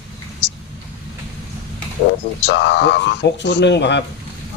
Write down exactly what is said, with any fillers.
หกสามหกศูนย์หนึ่งป่ะครับ